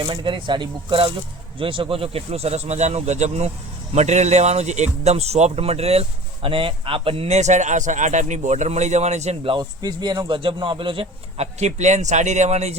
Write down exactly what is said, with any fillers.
Payment करी sari book करावजो। જોઈ શકો છો કેટલું સરસ મજાનું ગજબનું મટીરિયલ લેવાનું છે, એકદમ સોફ્ટ મટીરિયલ અને આ બંને સાઈડ આ આ ટાઈપની બોર્ડર મળી જવાની છે। બ્લાઉઝ પીસ બી એનો ગજબનો આપેલો છે, આખી પ્લેન સાડી રહેવાની છે।